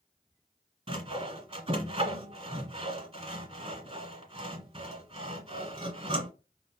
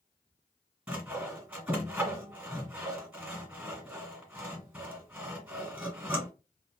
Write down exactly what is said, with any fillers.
(no speech)